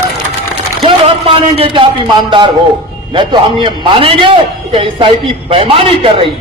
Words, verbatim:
जब हम मानेंगे कि आप ईमानदार हो, नहीं तो हम ये मानेंगे कि एसआईटी बेईमानी कर रही है।